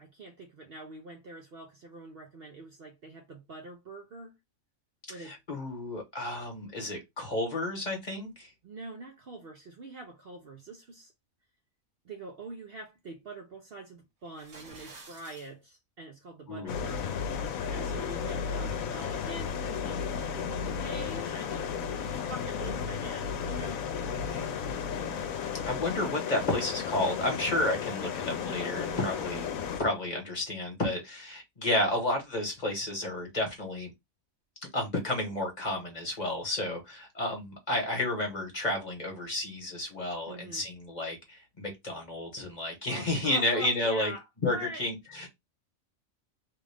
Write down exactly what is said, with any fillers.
I can't think of it now. We went there as well because everyone recommended. It was like they had the butter burger. Where they, Ooh, um, is it Culver's, I think? no, not Culver's because we have a Culver's. This was. They go, oh, you have. They butter both sides of the bun and then they fry it, and it's called the butter Ooh. burger. And so we went and I wonder what that place is called. I'm sure I can look it up later and probably probably understand. But yeah, a lot of those places are definitely um, becoming more common as well. So um, I, I remember traveling overseas as well and Mm-hmm. seeing like McDonald's and like you know you know like Yeah. Burger Right. King.